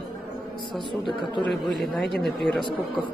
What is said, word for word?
Сосуды, которые были найдены при раскопках